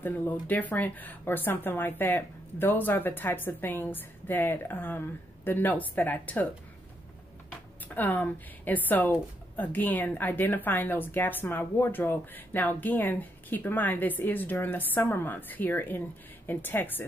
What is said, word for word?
a little different or something like that. Those are the types of things that um, the notes that I took. Um, and so again, identifying those gaps in my wardrobe. Now again, keep in mind, this is during the summer months here in, in Texas.